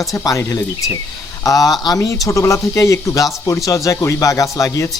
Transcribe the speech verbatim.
কাছে পানি ঢেলে দিচ্ছে। আমি ছোটোবেলা থেকেই একটু গাছ পরিচর্যা করি বা গাছ লাগিয়েছি।